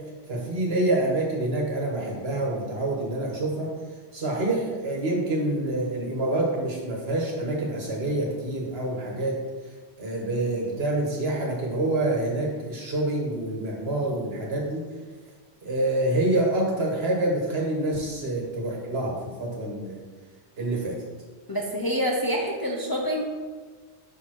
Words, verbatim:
ففي ليا اماكن هناك انا بحبها ومتعود ان انا اشوفها. صحيح يمكن الامارات مش ما فيهاش اماكن اثريه كتير او حاجات آه، ب- بتعمل سياحه، لكن هو هناك الشوبينج والمعمار والحاجات دي آه، هي اكتر حاجه بتخلي الناس آه، تروح لها في الفتره اللي اللي فاتت. بس هي سياحة الشوبينج